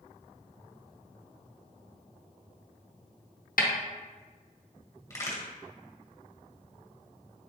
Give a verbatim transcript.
(no speech)